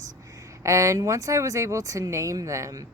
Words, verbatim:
And once I was able to name them,